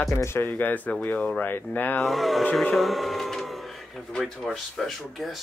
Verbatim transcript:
I'm not gonna show you guys the wheel right now. Or should we show them? You have to wait till our special guest